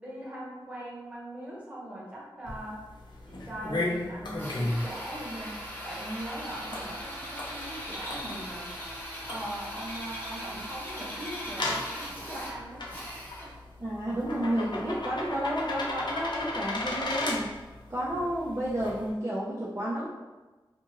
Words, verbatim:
Đi tham quan Văn Miếu xong rồi chắc uh, chị trai Great cooking. Tại em nhớ là ông tổng thống Mỹ à đúng rồi, người chỉ biết có đâu đâu đâu có cái chuyện có bây giờ cũng kiểu cái chủ quán đó